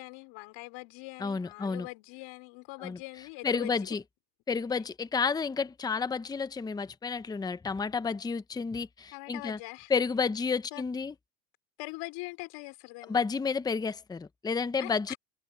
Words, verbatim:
అని, వంకాయ బజ్జీ అని, అవును. ఆలు అవును. బజ్జీ అని, ఇంకో అవును. బజ్జీ ఏంది ఎగ్ పెరుగు బజ్జీ. బజ్జీ. పెరుగు బజ్జీ. ఏ కాదు ఇంకా చాలా బజ్జీలొచ్చాయి. మీరు మర్చిపోయినట్లున్నారు. టమాటా బజ్జీ వచ్చింది. టమాటా ఇంకా బజ్జా? పెరుగు బజ్జీ ప వచ్చింది. పెరుగు బజ్జీ అంటే ఎట్లా చేస్తారు దాన్ని? బజ్జీ మీద పెరిగేస్తారు. లేదంటే ఆ! బజ్జీ